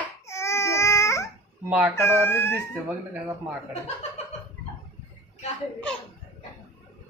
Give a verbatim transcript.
माकडवानीच दिसते बघ ना कसा माकड.